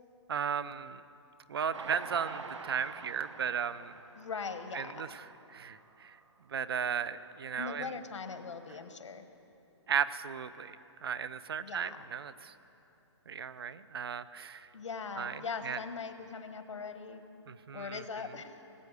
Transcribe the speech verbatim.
Um, well, it depends on the time of year, but, um, Right, in yeah. the but, uh, you In the know, in wintertime, it will be, I'm sure. absolutely. Uh, in the summertime, Yeah. no, it's pretty alright. Uh, Yeah, fine, yeah, and sun might be coming up already, or it is up. Mhm, mhm.